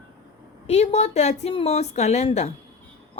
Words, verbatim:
Igbo thirteen months calendar